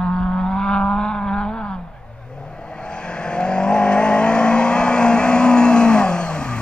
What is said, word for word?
(no speech)